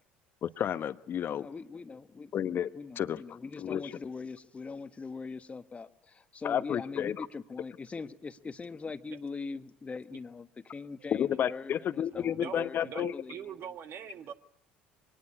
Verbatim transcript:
was trying to, you know, no, we, we know. We, bring it we know, to the we, know. we just don't want you to wear your, we don't want you to wear yourself out. So I yeah, I mean, you get your point. It seems it, it seems like you believe that, you know, the King James version. Anybody disagree? Anybody got you were going in, but